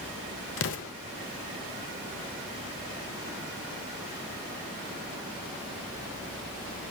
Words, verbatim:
(no speech)